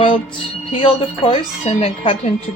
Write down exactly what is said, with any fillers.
Peeled, of course, and then cut into